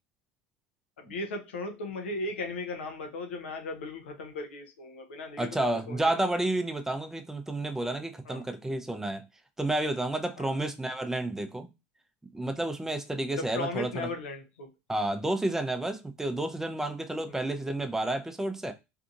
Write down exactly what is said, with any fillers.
अब ये सब छोड़ो, तुम मुझे एक एनिमे का नाम बताओ जो मैं आज रात बिल्कुल खत्म करके ही सोऊंगा, बिना देखे अच्छा, बिल्कुल सो ज्यादा जाऊंगा। बड़ी भी नहीं बताऊंगा कि तुम तुमने बोला ना कि खत्म हाँ। करके ही सोना है। तो मैं अभी बताऊंगा द हाँ। प्रोमिस नेवरलैंड देखो। मतलब उसमें इस तरीके द से है, मैं थोड़ा प्रॉमिस थोड़ा। नेवरलैंड को। हाँ, दो सीजन है बस, तो दो सीजन मान के चलो, हम्म। पहले सीजन में बारह एपिसोड्स है।